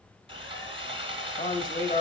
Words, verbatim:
Funds laid